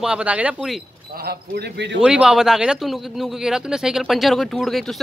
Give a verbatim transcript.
बता के जा पूरी पूरी पूरी बात बता के जा। तू तू कह रहा तूने साइकिल पंचर हो गई टूट गई तुझसे